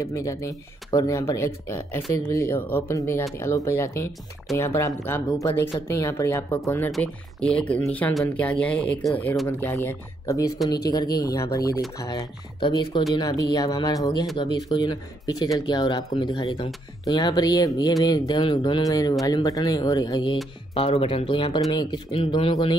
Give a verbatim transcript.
में जाते हैं और यहाँ पर एक्सेसिबल ओपन पे जाते हैं, अलो पे जाते हैं। तो यहाँ पर आप आप ऊपर देख सकते हैं, यहाँ पर आपको कॉर्नर पे ये एक निशान बन के आ गया है, एक एरो बन के आ गया है। तो अभी इसको नीचे करके यहाँ पर ये दिखा रहा है। तो अभी इसको जो ना अभी अब हमारा हो गया है, तो अभी इसको जो ना पीछे चल के और आपको मैं दिखा देता हूँ। तो यहाँ पर ये ये दोनों दोनों में वॉल्यूम बटन है और ये पावर बटन। तो यहाँ पर मैं किस इन दोनों को नहीं